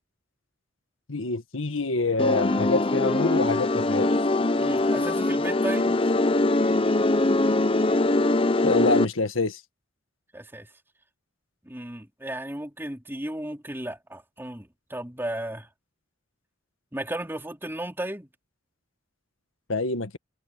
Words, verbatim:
في ايه؟ في آه، حاجات فيها نور وحاجات ما فيهاش. مم. اساسي في البيت طيب؟ آه، لا مش الاساسي. مش اساسي. مم. يعني ممكن تجيبه ممكن لا. مم. طب آه، مكانه بيبقى في اوضه النوم طيب؟ في اي مكان.